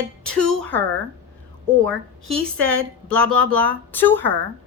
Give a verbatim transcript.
to her, or he said blah, blah, blah to her,